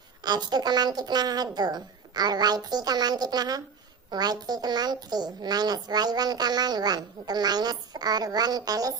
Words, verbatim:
H two का मान कितना है दो, और वाई थ्री का मान कितना है, वाई थ्री का मान थ्री, माइनस वाई वन का मान वन, तो माइनस और वन पहले